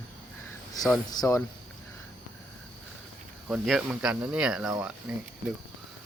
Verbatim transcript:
โซนโซนคนเยอะเหมือนกันนะเนี่ยเราอ่ะนี่ดู